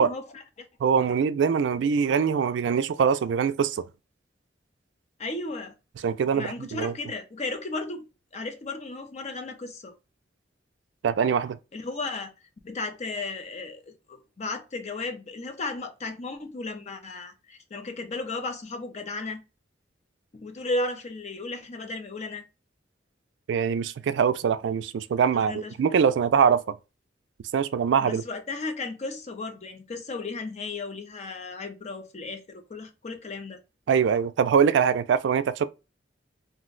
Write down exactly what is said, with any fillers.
هو هو منير دايما لما بيجي يغني هو ما بيغنيش وخلاص، هو بيغني قصة. ايوه. عشان كده انا ما انا بحب كنت بعرف النوع كده، وكايروكي برضو عرفت برضو ان هو في مره غنى قصه، بتاعت انهي واحدة. اللي هو بتاعت آه، بعت جواب، اللي هو بتاعت بتاعت مامته لما لما كانت كاتبه له جواب على صحابه الجدعنه، وتقول اللي يعرف اللي يقول احنا بدل ما يقول انا. يعني مش فاكرها قوي بصراحة، يعني مش مش مجمع لا يعني. لا لا. ممكن لو سمعتها اعرفها، بس انا مش مجمعها بس دلوقتي. وقتها كان قصه برضو، يعني قصه وليها نهايه وليها عبره وفي الاخر وكل كل الكلام ده. ايوه ايوه، طب هقول لك على حاجة، انت عارف الاغنية بتاعت شك؟